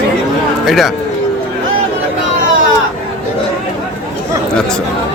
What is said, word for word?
এটা আচ্ছা।